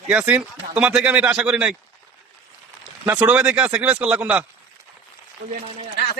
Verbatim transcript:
ইয়াসিন তোমার থেকে আমি এটা আশা করি নাই না, ছোট ভাই দেখে স্যাক্রিফাইস করলা কোনটা?